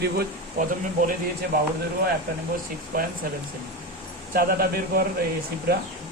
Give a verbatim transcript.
ত্রিভুজ প্রথমে বলে দিয়েছে বাহুর দৈর্ঘ্য একটা নেব সিক্স পয়েন্ট সেভেন সেমি। চাঁদাটা বের কর এই সিপরা